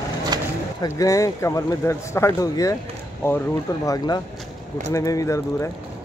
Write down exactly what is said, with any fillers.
थक गए हैं, कमर में दर्द स्टार्ट हो गया है और रोड पर भागना घुटने में भी दर्द हो रहा है।